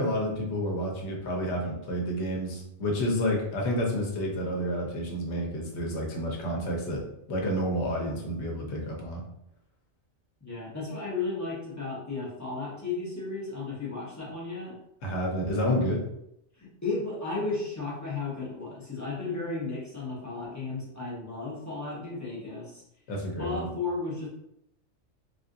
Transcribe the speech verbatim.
A lot of the people who are watching it probably haven't played the games, which is like, I think that's a mistake that other adaptations make, is there's like too much context that like a normal audience wouldn't be able to pick up on. Yeah, that's what I really liked about the uh, Fallout T V series. I don't know if you watched that one yet. I haven't. Is that one good? It, w- I was shocked by how good it was because I've been very mixed on the Fallout games. I love Fallout New Vegas. That's a great Fallout one. four was just